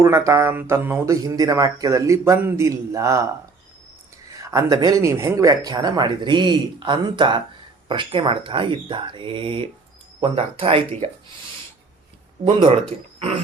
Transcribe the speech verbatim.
ಪೂರ್ಣತಾ ಅಂತನ್ನೋದು ಹಿಂದಿನ ವಾಕ್ಯದಲ್ಲಿ ಬಂದಿಲ್ಲ. ಅಂದ ಮೇಲೆ ನೀವು ಹೆಂಗೆ ವ್ಯಾಖ್ಯಾನ ಮಾಡಿದ್ರಿ ಅಂತ ಪ್ರಶ್ನೆ ಮಾಡ್ತಾ ಇದ್ದಾರೆ. ಒಂದು ಅರ್ಥ ಆಯ್ತು. ಈಗ ಮುಂದುವರ್ತೀನಿ.